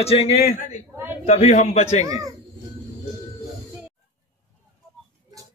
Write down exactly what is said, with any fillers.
बचेंगे तभी हम बचेंगे।